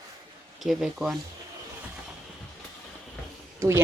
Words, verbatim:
เก็บไว้ก่อนตู้เย็น